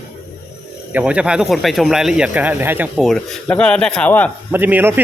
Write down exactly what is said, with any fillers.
เดี๋ยวผมจะพาทุกคนไปชมรายละเอียดกันฮะให้ช่างปู่แล้วก็ได้ข่าวว่ามันจะมีรถ